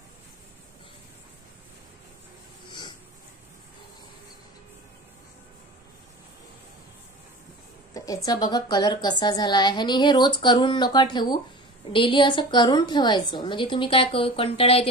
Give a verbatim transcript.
याचा बघा कलर कसा झाला आहे. आणि हे रोज करून नका ठेवू, डेली असं करून ठेवायचं. म्हणजे तुम्ही काय कंटाळा येते